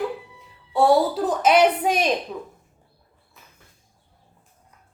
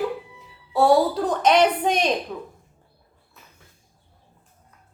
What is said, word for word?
Outro exemplo.